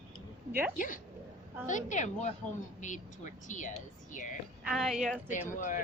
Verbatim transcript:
Yeah? Yeah. Um, I feel like there are more homemade tortillas here. Ah, uh, yes. They're more